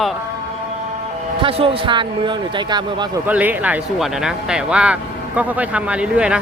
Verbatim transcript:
ถ้าช่วงชานเมืองหรือใจกลางเมืองบางส่วนก็เละหลายส่วนนะแต่ว่าก็ค่อยๆทำมาเรื่อยๆนะ